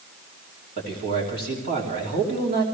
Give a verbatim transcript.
But before I proceed further, I hope you will not